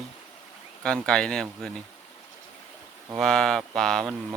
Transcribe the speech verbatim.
การไกลเนี่ยเมื่อคืนนี้เพราะว่าปลามัน